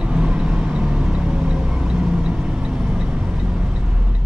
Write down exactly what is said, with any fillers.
(no speech)